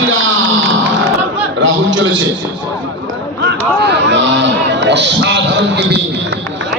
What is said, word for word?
রাহুল চলেছে অসাধারণ গেমিং